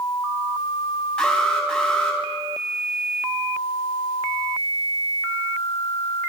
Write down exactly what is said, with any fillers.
(no speech)